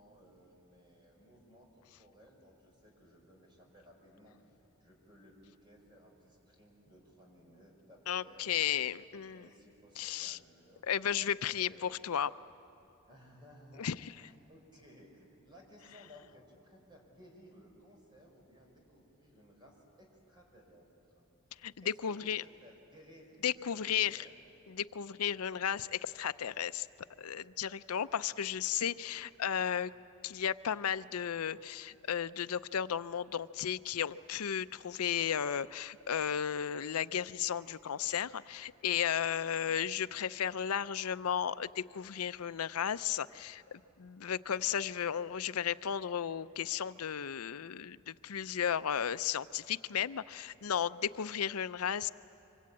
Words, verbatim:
Mes mouvements corporels, donc je sais que je veux m'échapper rapidement, je peux le bloquer, faire un petit sprint de trois minutes. Ok. Mm. Eh bien, je vais prier pour toi. Ok. La question d'après, tu préfères guérir le cancer ou bien découvrir une race extraterrestre? Découvrir. Découvrir. découvrir une race extraterrestre euh, directement parce que je sais euh, qu'il y a pas mal de, euh, de docteurs dans le monde entier qui ont pu trouver euh, euh, la guérison du cancer et euh, je préfère largement découvrir une race. Comme ça, je vais, on, je vais répondre aux questions de, de plusieurs euh, scientifiques même. Non, découvrir une race